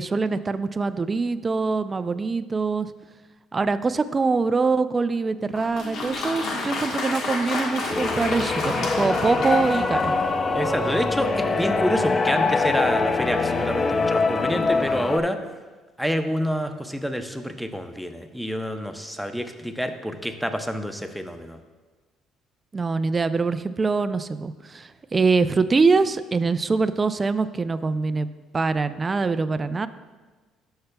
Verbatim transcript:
suelen estar mucho más duritos, más bonitos. Ahora, cosas como brócoli, beterraga y todo eso, yo encuentro que no conviene mucho comprar eso, como poco y caro. Exacto, de hecho es bien curioso porque antes era la feria absolutamente mucho más conveniente, pero ahora hay algunas cositas del súper que convienen y yo no sabría explicar por qué está pasando ese fenómeno. No, ni idea, pero por ejemplo, no sé, po, eh, frutillas en el súper todos sabemos que no conviene para nada, pero para nada.